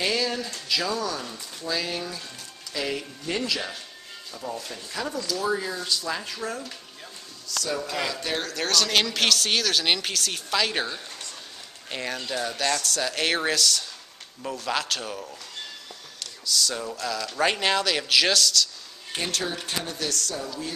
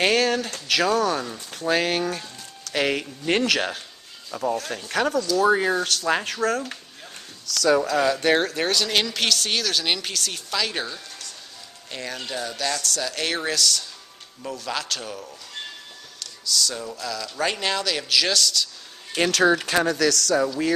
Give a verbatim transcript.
and John playing a ninja, of all things. Kind of a warrior slash rogue. So uh, there, there's an N P C, there's an N P C fighter, and uh, that's uh, Aeris Movato. So uh, right now they have just entered kind of this uh, weird